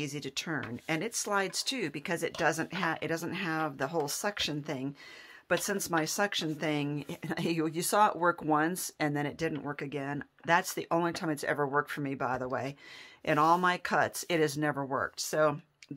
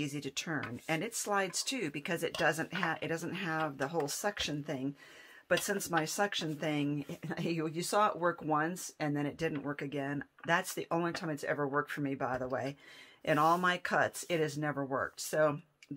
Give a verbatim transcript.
easy to turn, and it slides too because it doesn't have it doesn't have the whole suction thing. But since my suction thing, you, you saw it work once and then it didn't work again. That's the only time it's ever worked for me, by the way. In all my cuts, it has never worked. So